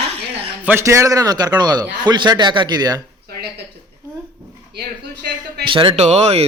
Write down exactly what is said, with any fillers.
First ಹೇಳಿದ್ರೆ ನಾನು ಕರ್ಕೊಂಡು ಹೋಗೋದು. ಫುಲ್ ಶರ್ಟ್ ಯಾಕೆ ಹಾಕಿದ್ಯಾ? ಶರ್ಟು